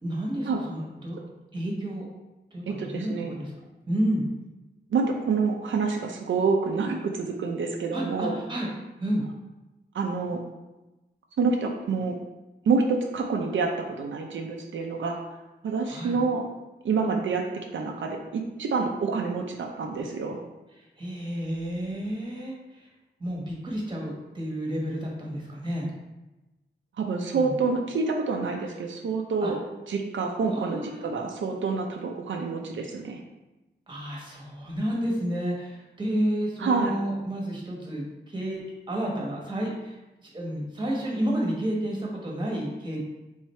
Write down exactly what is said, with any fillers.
なんですか？その、ど影響というか、えっとどういう部ですね、分ですか？うん。またこの話がすごく長く続くんですけどはい、あ、も、はい。うん。あの、その人はもう、もう一つ過去に出会ったことない人物っていうのが、私はい。の今まで出会ってきた中で一番のお金持ちだったんですよ。へえ。もうびっくりしちゃうっていうレベルだったんですかね？多分相うん。当な聞いたことはないですけど、相あ、当実家香港の実家あが相当な多分お金持ちですね。あ、ああ、そうなんですね。で、そはい。の、まず一つ、けい新たな、さいしうん、最初に今までに経験したことないけい